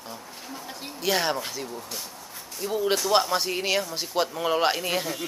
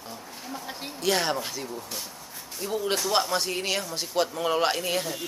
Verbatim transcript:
Oh. Terima kasih. Iya, makasih Bu. Ibu udah tua masih ini ya, masih kuat mengelola ini ya.